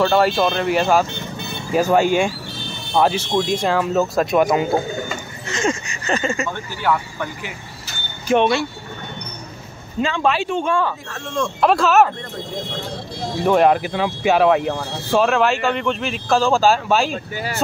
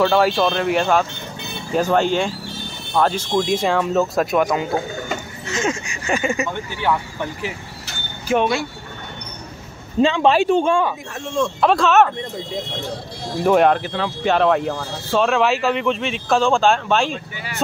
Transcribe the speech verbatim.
छोटा भाई शौर्य भी है साथ। यस भाई है, आज स्कूटी से हम लोग, सच बताऊँ तो अबे तेरी आँख पलके क्या हो गई ना भाई, तू खा अब खा, मेरा बर्थडे लो यार, कितना प्यारा भाई है हमारा शौर्य भाई। कभी कुछ भी दिक्कत हो बताए भाई।